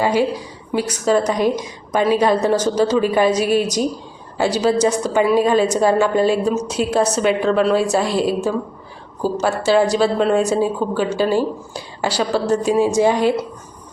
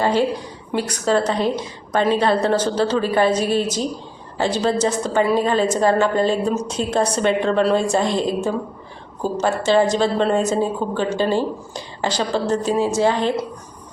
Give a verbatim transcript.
आहे, मिक्स करत आहे। पाणी घालताना सुद्धा थोडी काळजी घ्यायची, अजिबात जास्त पाणी नाही घालायचं, कारण आपल्याला एकदम थिक असं बॅटर बनवायचं आहे। एकदम खूप पातळ अजिबात बनवायचं नाही, खूप घट्ट नाही। अशा पद्धतीने जे आहेत